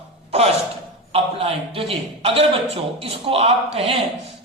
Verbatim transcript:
First applying. देखिए अगर बच्चों इसको आप कहें